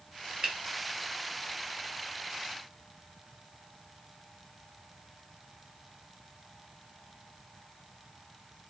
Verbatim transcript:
(no speech)